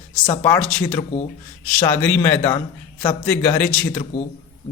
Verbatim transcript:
सपाट क्षेत्र को सागरीय मैदान, सबसे गहरे क्षेत्र को